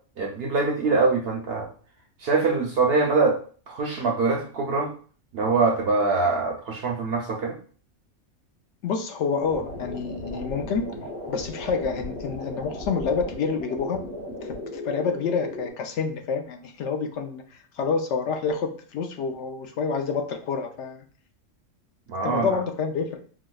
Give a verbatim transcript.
يعني بتجيب لعيبه تقيله قوي. فانت شايف ان السعوديه بدات تخش مع الدوريات الكبرى، اللي هو تبقى تخش معاهم في المنافسه وكده. بص هو اه يعني ممكن، بس في حاجه ان ان إن معظم اللعيبه الكبيره اللي بيجيبوها بت- بتبقى لعيبه كبيره ك- كسن، فاهم يعني اللي هو بيكون خلاص هو راح ياخد فلوس و- وشويه وعايز يبطل كوره، فالموضوع اه، برضه فاهم بيفرق.